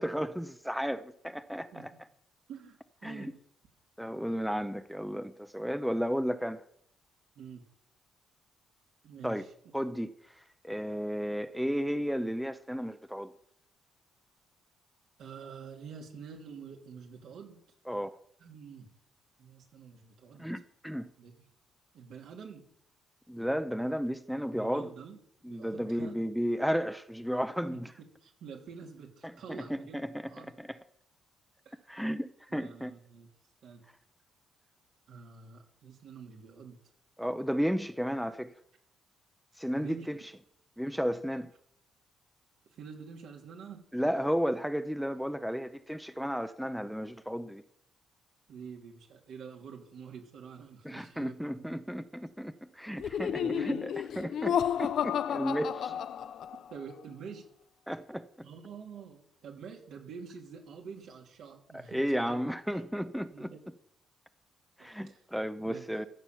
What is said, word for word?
خلاص عارف. طب قول من عندك، يلا انت سؤال ولا اقول لك انا؟ مم. طيب ماشي. خد دي. آه، ايه هي اللي ليها اسنان ومش بتعض؟ آه ليها أسنان وم- ومش بتعض. اه. مم. ليها أسنان ومش بتعض. ده إيه؟ البني آدم. لا، البني ادم ليه اسنان وبيعض. بيعض ها؟ ده ده بيعض بي بي ها؟ بيقرقش مش بيقعد. لا، في ناس بتطلع حاجات وبتعض. آه استنى. آه ليه أسنان ومش بيعض. اه، وده بيمشي كمان على فكرة. السنان دي بيمشي. بتمشي. بيمشي على اسنانه. في ناس بتمشي على أسنانها. لا، هو الحاجة دي اللي انا بقول لك عليها دي بتمشي كمان على اسنانها اللي مش بتعض دي. ليه بيمشي على... إيه ده، غرب حماري بصراحة، أنا مش فاهم. المش. طب المشي. اه طب ماشي، ده بيمشي ازاي؟ اه بيمشي على الشعر، ايه يا ماشي عم. ايوه. طيب بص يا ماشي.